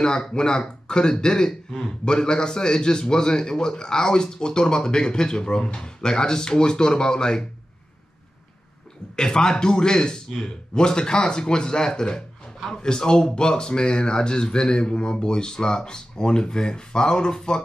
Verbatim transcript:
when I when I could have did it, mm. but it, like I said, it just wasn't. It was. I always thought about the bigger picture, bro. Mm. Like I just always thought about like, if I do this, yeah. what's the consequences after that? It's old Bucks, man. I just vented with my boy Slops on the vent. Follow the fuck.